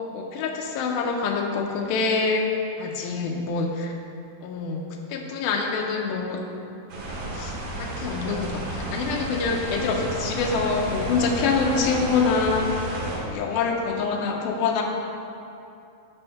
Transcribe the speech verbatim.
뭐 필라테스 하러 가는 거 그게 아직 뭐 어 그때뿐이 아니면은 뭐 딱히 없는 것 같아. 아니면은 그냥 애들 없을 때 집에서 뭐 혼자 피아노를 치거나 뭐 영화를 보거나 보거나